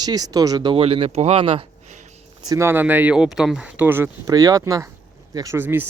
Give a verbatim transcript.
шість теж доволі непогана. Ціна на неї оптом теж приємна. Якщо з місця